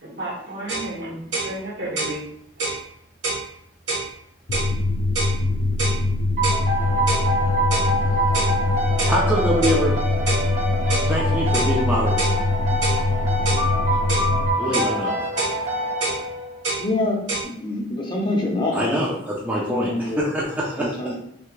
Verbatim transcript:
Part one and then the baby. How come nobody ever thanks me for being modern? Really not enough. You are, but sometimes you're not. I know, that's my point.